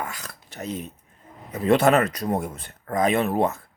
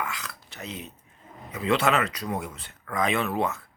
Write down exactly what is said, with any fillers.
아, 자, 이 여기 요트 하나를 주목해 보세요. 라이온 루악.